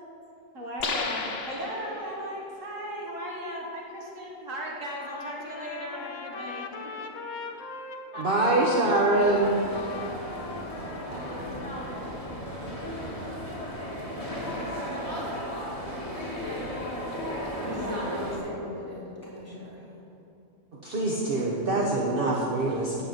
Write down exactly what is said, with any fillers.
How are you? Hello, Alex. Hi, how are you? Hi, Kristen. All right, guys. I'll talk to you later. Have a good night. Bye, Sharon. Please do. That's enough, Rita.